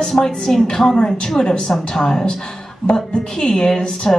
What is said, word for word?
This might seem counterintuitive sometimes, but the key is to